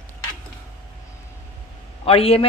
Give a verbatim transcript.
और ये मैं